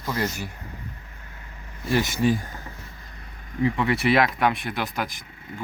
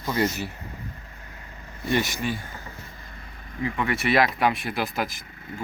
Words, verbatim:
odpowiedzi. Jeśli mi powiecie, jak tam się dostać